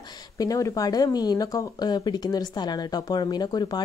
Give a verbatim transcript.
പിന്നെ ഒരുപാട് മീനൊക്കെ പിടിക്കുന്ന ഒരു സ്ഥലമാണ് കേട്ടോ. പുഴമീനൊക്കെ ഒരുപാട്